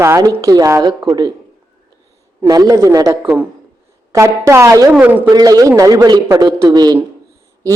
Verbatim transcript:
காணிக்கையாக கொடு, நல்லது நடக்கும். கட்டாயம் உன் பிள்ளையை நல்வழிப்படுத்துவேன்.